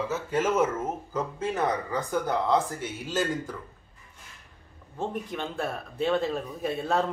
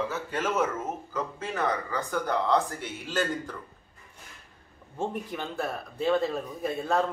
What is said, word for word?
ಕೆಲವರು ಕಬ್ಬಿನ ರಸದ ಆಸೆಗೆ ಇಲ್ಲೇ ನಿಂತರು. ಭೂಮಿಗೆ வந்த தேவதைகளுக்கு எல்லாரும்